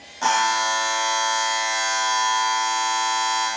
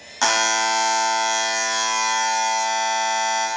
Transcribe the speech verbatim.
(no speech)